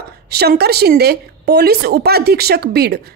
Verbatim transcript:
Shankar Shinde, police उपाधीक्षक बीड।